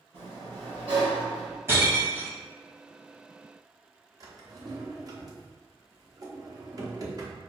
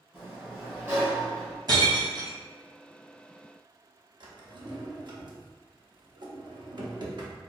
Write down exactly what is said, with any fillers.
(no speech)